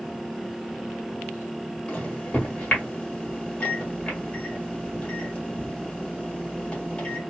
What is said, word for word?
(no speech)